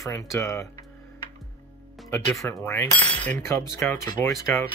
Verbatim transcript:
different uh, a different rank in Cub Scouts or Boy Scouts.